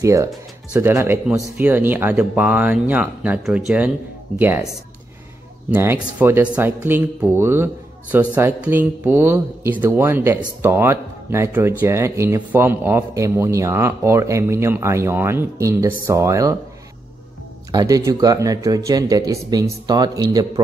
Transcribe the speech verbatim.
atmosphere. So dalam atmosphere ni ada banyak nitrogen gas. Next, for the cycling pool, so cycling pool is the one that stored nitrogen in the form of ammonia or ammonium ion in the soil. Ada juga nitrogen that is being stored in the